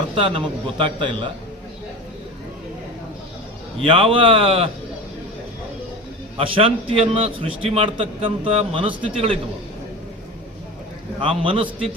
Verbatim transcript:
ಅರ್ಥ ನಮಗೆ ಗೊತ್ತಾಗ್ತಾ ಇಲ್ಲ. ಯಾವ ಅಶಾಂತಿಯನ್ನು ಸೃಷ್ಟಿ ಮಾಡ್ತಕ್ಕಂಥ ಮನಸ್ಥಿತಿಗಳಿದ್ವು, ಆ ಮನಸ್ಥಿತಿ